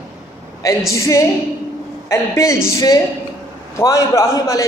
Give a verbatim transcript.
And Jifir and build Jifir, Prophet Ibrahim